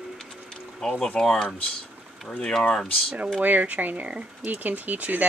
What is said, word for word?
Hall of Arms. Where are the arms? Get a warrior trainer. He can teach you that.